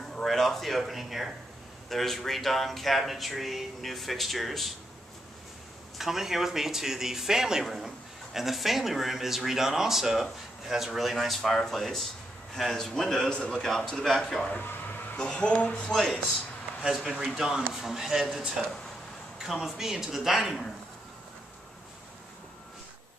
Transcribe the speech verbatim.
right off the opening here. There's redone cabinetry, new fixtures. Come in here with me to the family room, and the family room is redone also. It has a really nice fireplace, has windows that look out to the backyard. The whole place has been redone from head to toe. Come with me into the dining room.